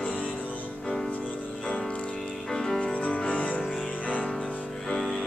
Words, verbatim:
(no speech)